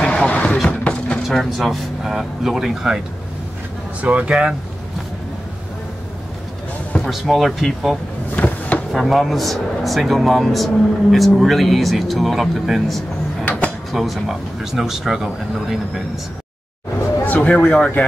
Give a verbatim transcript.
in competition in terms of uh, loading height. So again, for smaller people, for mums, single mums, it's really easy to load up the bins and close them up. There's no struggle in loading the bins. So here we are again.